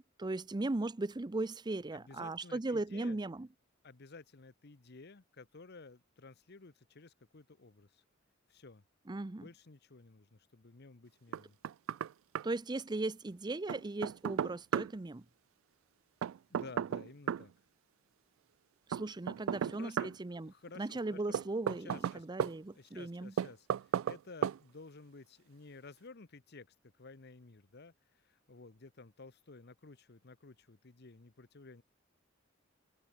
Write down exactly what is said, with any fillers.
То есть мем может быть в любой сфере. А Обязательно что это делает мем идея мемом? обязательно это идея, которая транслируется через какой-то образ. Всё. Мгм. Больше ничего не нужно, чтобы мемом быть мемом. То есть если есть идея и есть образ, то это мем? Да, да, именно так. Слушай, ну тогда Ну, всё на хорошо свете мем. хорошо Вначале было хорошо. слово и Щас так щас далее, и вот тебе и щас щас мем. щас. Это должен быть не развёрнутый текст, как "Война и мир", да, вот, где там Толстой накручивает накручивает идею непротивления